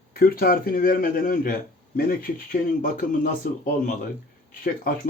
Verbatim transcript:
Kür tarifini vermeden önce menekşe çiçeğinin bakımı nasıl olmalı, çiçek açma